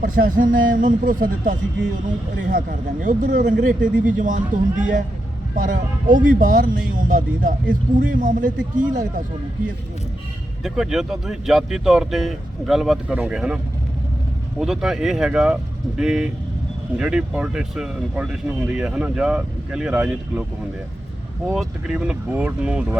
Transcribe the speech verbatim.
ਪ੍ਰਸ਼ਾਸਨ ਨੇ ਉਹਨਾਂ ਨੂੰ ਭਰੋਸਾ ਦਿੱਤਾ ਸੀ ਕਿ ਉਹਨੂੰ ਰਿਹਾ ਕਰ ਦਾਂਗੇ। ਉੱਧਰ ਰੰਗਰੇਟੇ ਦੀ ਵੀ ਜ਼ਮਾਨਤ ਹੁੰਦੀ ਹੈ ਪਰ ਉਹ ਵੀ ਬਾਹਰ ਨਹੀਂ ਆਉਂਦਾ ਦੀਂਦਾ। ਇਸ ਪੂਰੇ ਮਾਮਲੇ ਤੇ ਕੀ ਲੱਗਦਾ ਤੁਹਾਨੂੰ ਕੀ ਹੈ? ਦੇਖੋ ਜਦੋਂ ਤਾਂ ਤੁਸੀਂ ਜਾਤੀ ਤੌਰ ਤੇ ਗੱਲਬਾਤ ਕਰੋਗੇ ਹੈ ਨਾ, ਉਦੋਂ ਤਾਂ ਇਹ ਹੈਗਾ ਵੀ ਜਿਹੜੀ ਪੋਲੀਟਿਕਸ ਪੋਲੀਟੀਸ਼ਨ ਹੁੰਦੀ ਹੈ ਹੈ ਨਾ, ਜਾਂ ਕਹਿ ਲਈਏ ਰਾਜਨੀਤਿਕ ਲੋਕ ਹੁੰਦੇ ਆ, ਉਹ ਤਕਰੀਬਨ ਵੋਟ ਨੂੰ